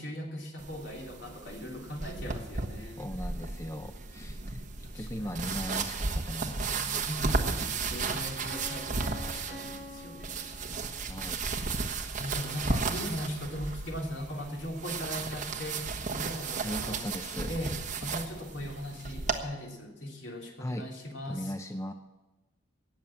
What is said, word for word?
集約した方がいいのかとかいろいろ考えちゃいますよね。そうなんですよ。結局今にまい聞きました。なんかまた情報いただいちゃってありがたかったです。で、またちょっとこういうお話したいです。ぜひよろしくお願いします。はい、お願いします。